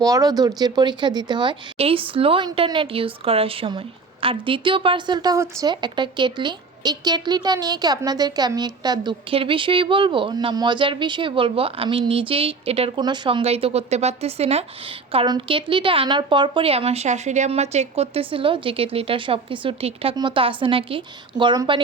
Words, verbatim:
বড় ধৈর্যের পরীক্ষা দিতে হয় এই স্লো ইন্টারনেট ইউজ করার সময়। আর দ্বিতীয় পার্সেলটা হচ্ছে একটা কেটলি। এই কেটলিটা নিয়ে কি আপনাদেরকে আমি একটা দুঃখের বিষয়ই বলবো না মজার বিষয় বলবো, আমি নিজেই এটার কোনো সংজ্ঞায়িত করতে পারতেছি না। কারণ কেটলিটা আনার পরপরই আমার শাশুড়ি আম্মা চেক করতেছিল যে কেটলিটার সব কিছু ঠিকঠাক মতো আছে নাকি, গরম পানি